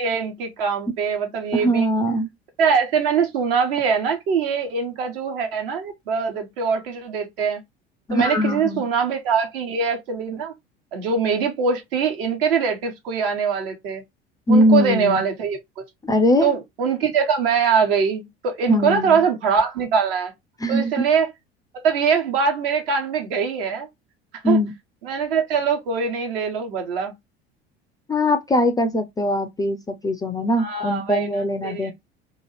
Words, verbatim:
है इनके काम पे, मतलब ये भी। हाँ। तो ऐसे मैंने सुना भी है ना कि ये इनका जो है ना प्रियोरिटी जो देते हैं, तो मैंने किसी से हाँ। सुना भी था कि ये एक्चुअली ना जो मेरी पोस्ट थी इनके रिलेटिव्स कोई आने वाले थे, उनको देने हम्म। वाले थे ये पोस्ट। अरे। तो उनकी जगह मैं आ गई, तो इनको ना थोड़ा सा हाँ। भड़ास निकालना है, तो इसलिए मतलब ये बात मेरे कान में गई है। हम्म। मैंने कहा चलो कोई नहीं, ले लो बदला। हाँ, आप क्या ही कर सकते हो, आप भी इस सब चीजों में ना हाँ उनका वही ही ना, ले लेना दे।